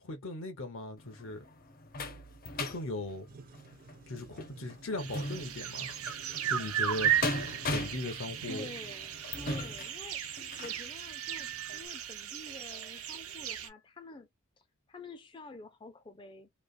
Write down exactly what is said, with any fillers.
会更那个吗？就是会更有，就是就是质量保证一点吗？就你觉得本地的商户？对，对，因为我觉得就因为本地的商户的话，他们他们需要有好口碑，